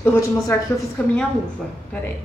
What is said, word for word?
Eu vou te mostrar o que eu fiz com a minha luva. Pera aí.